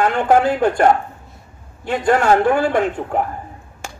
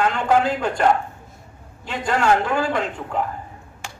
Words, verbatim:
किसानों का नहीं बचा, ये जन आंदोलन बन चुका है।